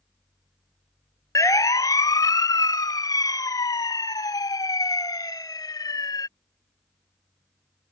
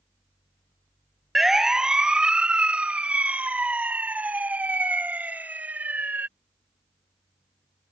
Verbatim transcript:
(no speech)